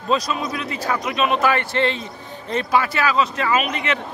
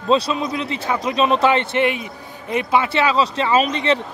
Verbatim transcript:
বৈষম্য বিরোধী ছাত্র জনতা এসে এই এই পাঁচই আগস্টে আওয়ামী লীগের